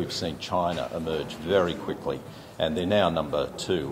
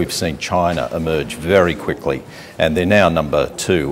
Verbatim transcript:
We've seen China emerge very quickly, and they're now number two